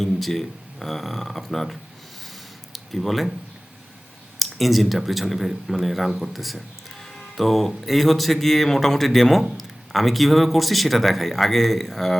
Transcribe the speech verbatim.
যে আপনার কি বলে ইঞ্জিনটা পিছনে মানে রান করতেছে। তো এই হচ্ছে গিয়ে মোটামুটি ডেমো। আমি কিভাবে করছি সেটা দেখাই। আগে